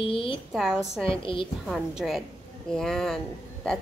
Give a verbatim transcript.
eight thousand eight hundred. Ayan.